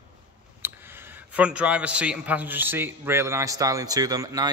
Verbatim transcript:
Front driver's seat and passenger seat, really nice styling to them. Nice